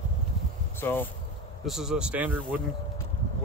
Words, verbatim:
So this is a standard wooden